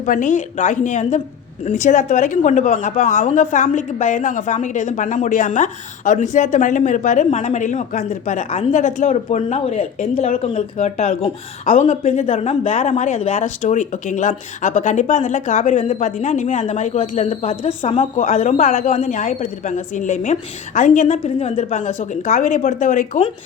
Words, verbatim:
பண்ணி ராகினியை வந்து நிச்சயதார்த்தம் வரைக்கும் கொண்டு போவாங்க. அப்போ அவங்க ஃபேமிலிக்கு பயந்து அவங்க ஃபேமிலிக்கிட்ட எதுவும் பண்ண முடியாமல் அவர் நிச்சயதார்த்த மேடையிலும் இருப்பார், மனமேடையிலும் உட்காந்துருப்பார். அந்த இடத்துல ஒரு பொண்ணா ஒரு எந்த லெவலுக்கு உங்களுக்கு ஹர்ட்டாக இருக்கும். அவங்க பிரிஞ்ச தருணம் வேறு மாதிரி, அது வேறு ஸ்டோரி. ஓகேங்களா? அப்போ கண்டிப்பாக அந்த இடத்துல காவேரி வந்து பார்த்தீங்கன்னா இனிமேல் அந்த மாதிரி குளத்தில் இருந்து பார்த்துட்டு சமக்கோ அது ரொம்ப அழகாக வந்து நியாயப்படுத்தியிருப்பாங்க சீன்லேயுமே. அங்கேருந்து தான் பிரிஞ்சு வந்திருப்பாங்க. ஸோ காவேரியை பொறுத்த வரைக்கும்